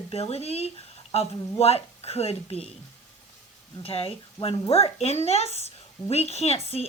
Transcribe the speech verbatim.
possibility of what could be. Okay? When we're in this, we can't see